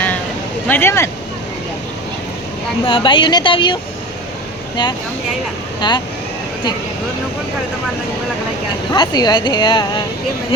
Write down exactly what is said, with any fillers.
મજામાં બાયુને તો આવ્યું હા સાચી વાત છે હા